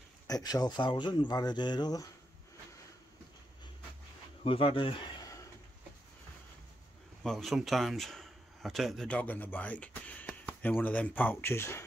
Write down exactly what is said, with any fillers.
X L one thousand validator. We've had a, well, sometimes I take the dog on the bike in one of them pouches